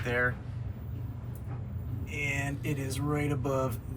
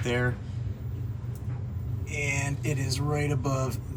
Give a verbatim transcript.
there, and it is right above